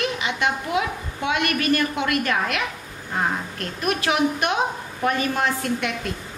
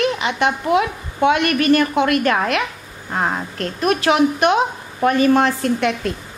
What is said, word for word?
ataupun polyvinyl chlorida ya. Ha, okey, tu contoh polimer sintetik.